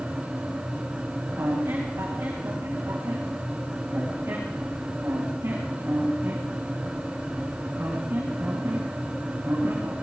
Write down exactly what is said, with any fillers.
(no speech)